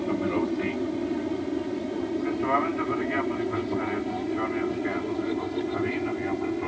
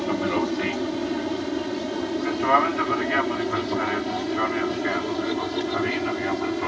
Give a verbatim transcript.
veloci. Questo momento preghiamo di pensare a questioni a schermo del vostro carino, abbiamo